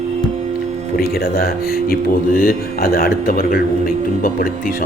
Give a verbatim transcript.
புரிகிறதா? இப்போது அது அடுத்தவர்கள் உன்னை துன்பப்படுத்தி